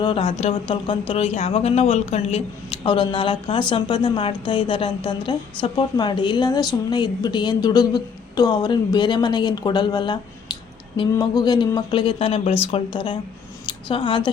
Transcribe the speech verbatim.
ರಾತ್ರಿ ಹೊತ್ತು ಹೊಲ್ಕೊತಾರೋ ಯಾವಾಗನ್ನ ಹೊಲ್ಕೊಳ್ಳಿ. ಅವರೊಂದು ನಾಲ್ಕು ಕಾಸು ಸಂಪಾದನೆ ಮಾಡ್ತಾ ಇದ್ದಾರೆ ಅಂತಂದರೆ ಸಪೋರ್ಟ್ ಮಾಡಿ, ಇಲ್ಲಾಂದರೆ ಸುಮ್ಮನೆ ಇದ್ಬಿಟ್ಟು ಏನು ದುಡಿದ್ಬಿಟ್ಟು ಅವ್ರೇನು ಬೇರೆ ಮನೆಗೇನು ಕೊಡಲ್ವಲ್ಲ, ನಿಮ್ಮ ಮಗುಗೆ ನಿಮ್ಮ ಮಕ್ಕಳಿಗೆ ತಾನೇ ಬೆಳೆಸ್ಕೊಳ್ತಾರೆ. ಸೊ ಆದಷ್ಟು